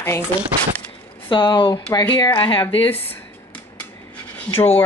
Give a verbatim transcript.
angle. So right here I have this drawer.